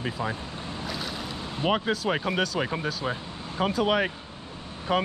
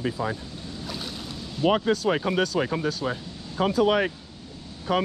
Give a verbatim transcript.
Be fine. Walk this way, come this way, come this way. Come to like